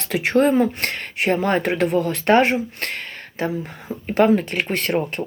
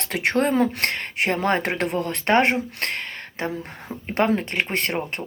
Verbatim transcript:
чуємо, що я маю трудового стажу там і певну кількість років.